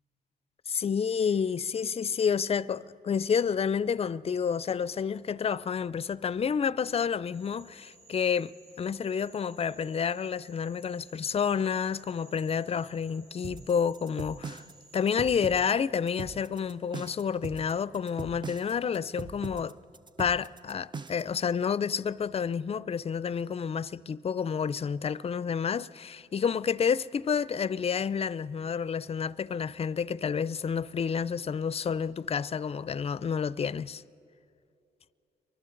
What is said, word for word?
Sí, sí, sí, sí, o sea, co- coincido totalmente contigo, o sea, los años que he trabajado en empresa también me ha pasado lo mismo, que me ha servido como para aprender a relacionarme con las personas, como aprender a trabajar en equipo, como también a liderar y también a ser como un poco más subordinado, como mantener una relación como par, a- eh, o sea, no de súper protagonismo, pero sino también como más equipo, como horizontal con los demás. Y como que te da ese tipo de habilidades blandas, ¿no? De relacionarte con la gente que tal vez estando freelance o estando solo en tu casa, como que no, no lo tienes.